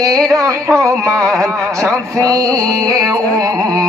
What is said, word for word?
Rahman শাফিয়ে